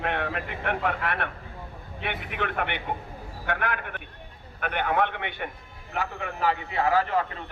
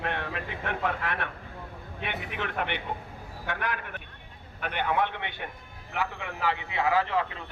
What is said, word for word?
Metric ton per annum ಗೆ ಮಿತಿಗೊಳಿಸಬೇಕು. ಕರ್ನಾಟಕದಲ್ಲಿ ಅಂದ್ರೆ ಅಮಾಲ್ಗಮೇಷನ್ ಬ್ಲಾಕ್ಗಳನ್ನಾಗಿಸಿ ಹರಾಜು ಹಾಕಿರುವುದು